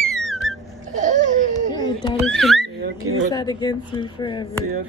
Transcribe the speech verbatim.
Daddy's gonna use that against me forever.